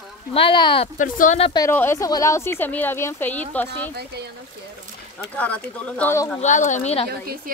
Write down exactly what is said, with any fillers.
mala persona, pero ese volado sí se mira bien feíto así. No, es que yo no quiero. Acá ratito los Todo jugado se mira.